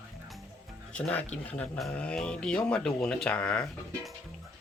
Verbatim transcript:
จะน่ากินขนาดไหนเดี๋ยวมาดูนะจ๊ะ